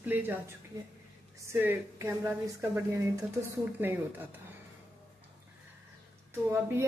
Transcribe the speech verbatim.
Display जा चुकी है, इससे कैमरा भी इसका बढ़िया नहीं था तो शूट नहीं होता था। तो अभी